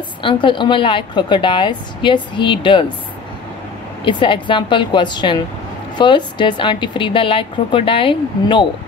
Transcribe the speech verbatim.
Does Uncle Umar like crocodiles? Yes, he does. It's an example question. First, does Auntie Farida like crocodile? No.